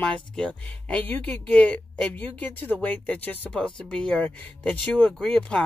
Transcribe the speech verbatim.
my skill. And you could get, if you get to the weight that you're supposed to be or that you agree upon,